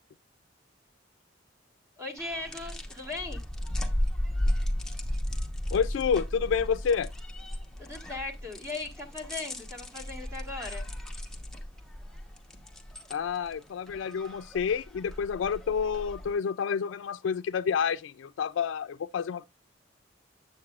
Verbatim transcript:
Oi, Diego, tudo bem? Oi, Su, tudo bem e você? Tudo certo. E aí, o que tá fazendo? O que tava fazendo até agora? Ah, eu falar a verdade, eu almocei e depois agora eu tô, tô, eu tava resolvendo umas coisas aqui da viagem. Eu tava, eu vou fazer uma